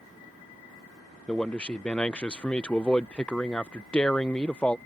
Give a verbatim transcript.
No wonder she'd been anxious for me to avoid Pickering after daring me to fall